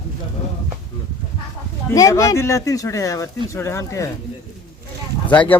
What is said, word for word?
তিনশো টাকা দিলে তিনশো টাকা আবার তিনশো টাকা আনতে জায়গা